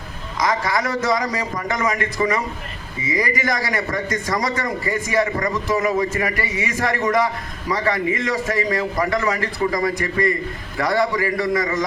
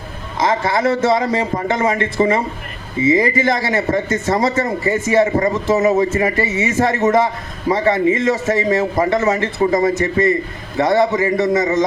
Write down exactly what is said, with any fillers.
ఆ కాలువ ద్వారా మేము పంటలు పండించుకున్నాం. ఏటిలాగానే ప్రతి సంవత్సరం కేసీఆర్ ప్రభుత్వంలో వచ్చినట్టే ఈసారి కూడా మాకు ఆ నీళ్ళు వస్తాయి, మేము పంటలు పండించుకుంటామని చెప్పి దాదాపు రెండున్నర